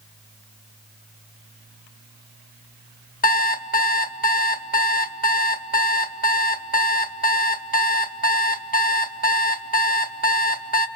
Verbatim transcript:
(no speech)